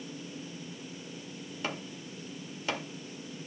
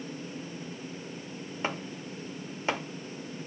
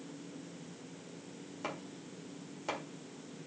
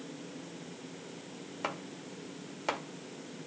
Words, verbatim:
(no speech)